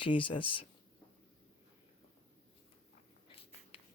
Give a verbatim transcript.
Jesus.